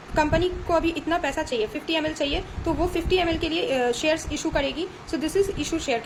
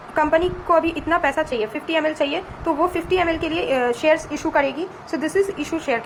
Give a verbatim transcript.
Company को अभी इतना पैसा चाहिए, फिफ्टी एम एल चाहिए, तो वो फिफ्टी एम एल के लिए शेयर्स इशू करेगी। So this is issue share